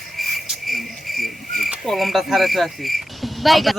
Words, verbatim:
কলমটা ছাড়ে তো আছি